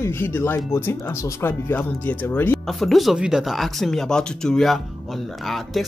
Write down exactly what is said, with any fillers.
you hit the like button and subscribe if you haven't yet already. And for those of you that are asking me about tutorial on uh, text